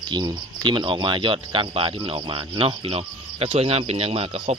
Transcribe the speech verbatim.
กิ่งที่มันออกมายอดก้างปลาที่มันออกมาเนาะพี่น้องก็สวยงามเป็นอย่างมากก็ขอบ